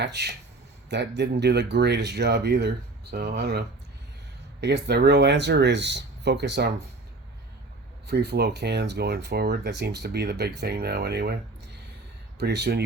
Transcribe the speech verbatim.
match. That didn't do the greatest job either. So, I don't know. I guess the real answer is focus on free flow cans going forward. That seems to be the big thing now anyway. Pretty soon you